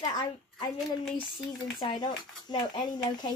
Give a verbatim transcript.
that I'm, I'm in a new season, so I don't know any location.